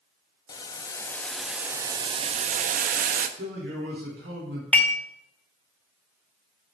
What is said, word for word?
Sillinger was atonement.